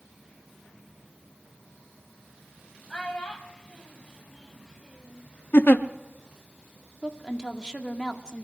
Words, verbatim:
Cook until the sugar melts and